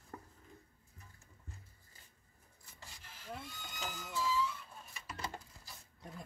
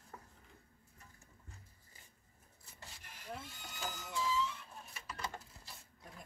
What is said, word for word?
Ya,